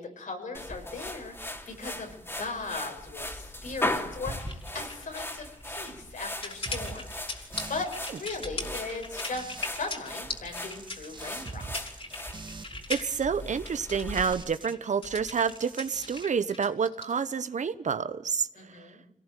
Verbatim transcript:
The colors are there because of gods or spirits or as signs of peace after storm. But really, it's just sunlight bending through raindrops. It's so interesting how different cultures have different stories about what causes rainbows.